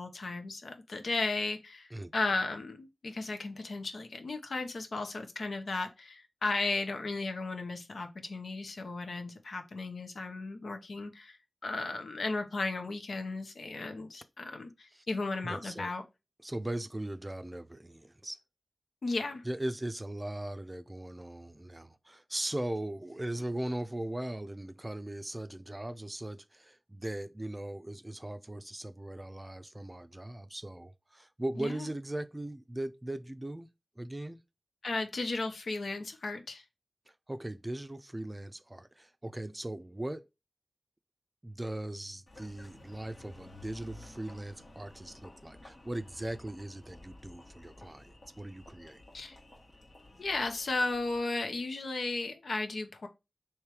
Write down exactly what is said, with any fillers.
all times of the day, Mhm. um, because I can potentially get new clients as well. So it's kind of that I don't really ever want to miss the opportunity. So what ends up happening is I'm working um, and replying on weekends and um, even when I'm out Yeah, and so about. so basically your job never ends. Yeah. Yeah, it's it's a lot of that going on now. So it's been going on for a while, and the economy is such, and jobs are such that you know it's, it's hard for us to separate our lives from our jobs. So, what what is Yeah. it exactly that that you do again? Uh, digital freelance art. Okay, digital freelance art. Okay, so what does the life of a digital freelance artist look like? What exactly is it that you do for your clients? What do you create? Yeah, so usually I do